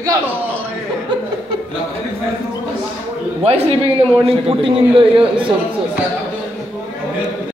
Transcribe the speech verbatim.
Why sleeping in the morning, putting in the ear? So, so.